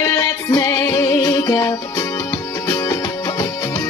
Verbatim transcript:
Let's make up.